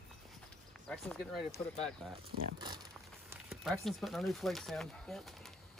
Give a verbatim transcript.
Braxton's getting ready to put it back back. Yeah. Braxton's putting our new flakes in. Yep.